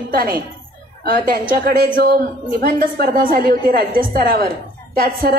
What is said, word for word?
त्यांच्याकडे जो निबंध स्पर्धा झाली होती राज्यस्तरावर त्यात सर